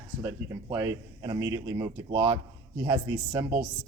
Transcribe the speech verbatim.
so that he can play and immediately move to Glock. He has these symbols